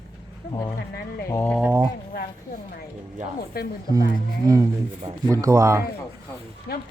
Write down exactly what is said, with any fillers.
ก็เหมือนคันนั้นเลยแค่วางเครื่องใหม่ก็หมดไปหมื่นกว่าบาทไงหมื่นกว่าบาท